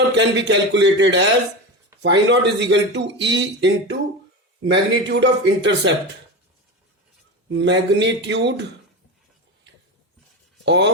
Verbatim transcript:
can be calculated as phi naught is equal to E into magnitude of intercept. Magnitude of